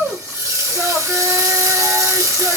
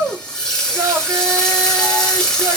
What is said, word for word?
Salvation!